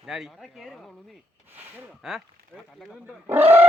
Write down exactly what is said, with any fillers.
daddy ഏ